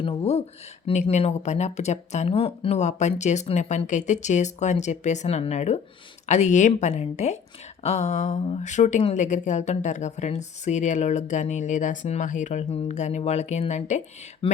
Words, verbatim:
నువ్వు నీకు నేను ఒక పని అప్పు చెప్తాను, నువ్వు ఆ పని చేసుకునే పనికైతే చేసుకో అని చెప్పేసి అని అన్నాడు. అది ఏం పని అంటే షూటింగ్ దగ్గరికి వెళ్తుంటారు కదా ఫ్రెండ్స్, సీరియల్ వాళ్ళకి కానీ లేదా సినిమా హీరోలకి కానీ, వాళ్ళకి ఏంటంటే